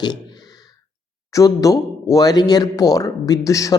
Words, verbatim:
কে। চোদ্দো ওয়ারিংয়ের পর বিদ্যুৎ